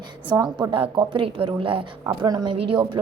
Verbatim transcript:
song போட்டால் copyright வரும்ல, அப்புறம் நம்ம வீடியோ அப்லோட்